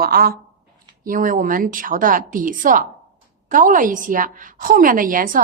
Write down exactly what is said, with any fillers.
啊，因为我们调的底色高了一些，后面的颜色